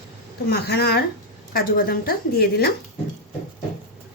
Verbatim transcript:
তো মাখানা আর কাজু বাদামটা দিয়ে দিলাম।